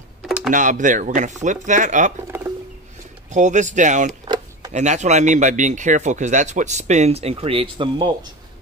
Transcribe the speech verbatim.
knob there. We're going to flip that up, pull this down, and that's what I mean by being careful, because that's what spins and creates the mulch.